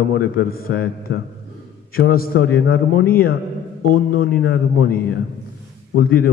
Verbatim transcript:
Amore perfetta. C'è una storia in armonia o non in armonia. Vuol dire